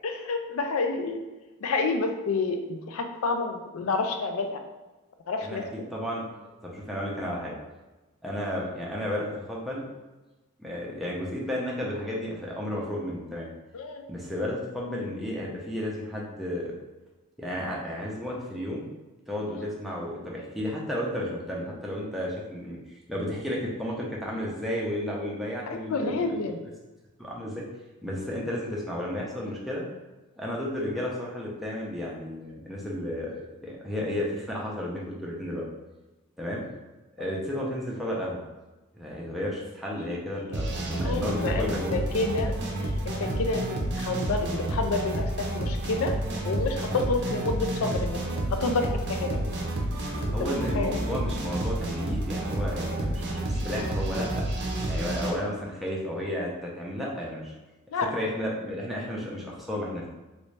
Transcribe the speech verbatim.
ده حقيقي، ده حقيقي، بس دي حاجة صعبة ما بنعرفش نعملها، ما بنعرفش انا اكيد نسكت. طبعا. طب شوف انا اقول لك انا على حاجه. انا يعني انا بتقبل، آه، يعني جزئيه بقى النكد والحاجات دي امر مفروغ منه تمام. مم. بس بدات اتقبل ان ايه هيبقى فيه لازم حد، يعني ع- يعني لازم وقت في اليوم تقعد وتسمع و... طب احكي لي حتى لو انت مش مهتم، حتى لو انت شايف ان لو بتحكي لك الطماطم كانت عامله ازاي وال- والبياع أيوة ال- ال- ال- لازم. بتبقى عامله ازاي. بس انت لازم تسمع ولما يحصل مشكله. انا ضد الرجاله بصراحه اللي بتعمل يعني الناس اللي هي هي في خناقه حصلت بينكم انتوا الاثنين دلوقتي تمام، آه، تسيبها وتنزل تقعد على القهوه. يعني هي مش هتتحل، هي كده انت انت راجل أيوة تاكل بس. أنت كده، أنت كده بتحضر بتحضر لنفسك مشكلة، ومش هتخلص لمدة شهر، هتفضل في الكلام. هو أنت ان متخيل؟ الموضوع مش موضوع تمييز، يعني هو مش مش سلاح، هو لا. يعني هو- او انا مثلا خايف او هي تعمل لا، يعني مش الفكره. لا. احنا احنا احنا مش مش اخصام احنا.